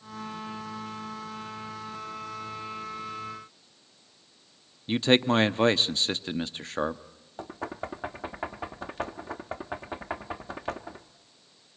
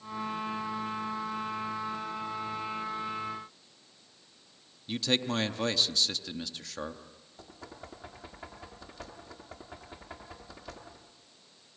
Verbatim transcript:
You take my advice, insisted Mister Sharp.